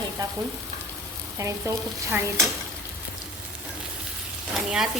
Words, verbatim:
हे टाकून, त्याने चव खूप छान येते. आणि आधी